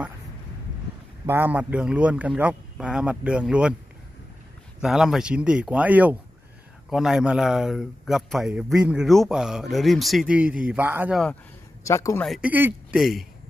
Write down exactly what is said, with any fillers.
Ba mặt đường luôn, căn góc ba mặt đường luôn. Giá năm phẩy chín tỷ quá yêu. Con này mà là gặp phải Vingroup ở Dream City thì vã cho chắc cũng này x x tỷ.